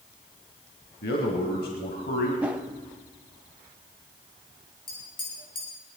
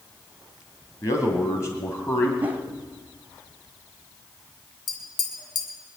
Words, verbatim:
The other orders were hurry,